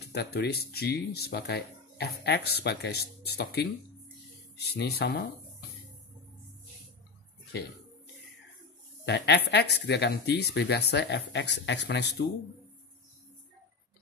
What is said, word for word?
kita tulis G sebagai F X sebagai stocking. Sini sama. Oke. Dan F X kita ganti seperti biasa, F X X minus dua